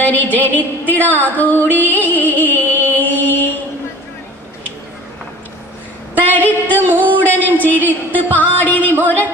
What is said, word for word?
ജനിത്തിടാ കൂടി തരിത്ത് മൂടനും ചിരിത്ത് പാടിനി മൊര